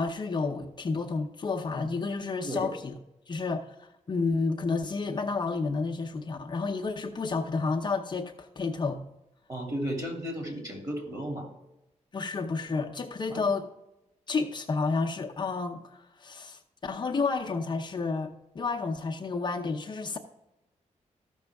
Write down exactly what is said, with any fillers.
是有挺多种做法的，一个就是削对，皮的，就是嗯，肯德基、麦当劳里面的那些薯条，然后一个是不削皮的，好像叫 Jack Potato，哦，对对，jack potato 是一整个土豆嘛？不是不是 Jack 啊，Potato Chips 吧，好像是啊、然后另外一种才是另外一种才是那个 Wendy，就是三